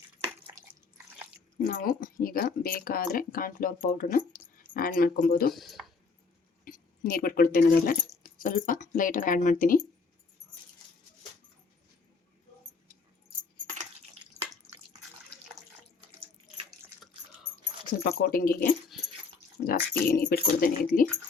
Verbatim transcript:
ನಾವು ಈಗ ಬೇಕಾದರೆ ಕಾರ್ನ್ಫ್ಲವರ್ ಪೌಡ್ರನ್ನ ಆ್ಯಡ್ ಮಾಡ್ಕೊಬೋದು. ನೀರು ಬಿಟ್ಕೊಳ್ತೇನೆ, ಅದಾದರೆ ಸ್ವಲ್ಪ ಲೈಟಾಗಿ ಆ್ಯಡ್ ಮಾಡ್ತೀನಿ. ಸ್ವಲ್ಪ ಕೋಟಿಂಗಿಗೆ ಜಾಸ್ತಿ ನೀರು ಬಿಟ್ಕೊಳ್ತೇನೆ ಇಲ್ಲಿ.